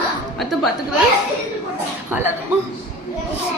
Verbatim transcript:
அத்தை பார்த்துக்குவேன். அழகமா